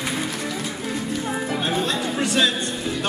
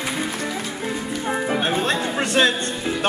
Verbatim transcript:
I would like to present